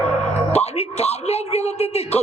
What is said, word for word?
पाणी कारल्यात गेलं तर ते